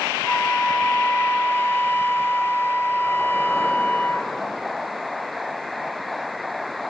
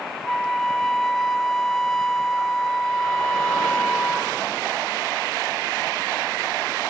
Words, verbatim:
(no speech)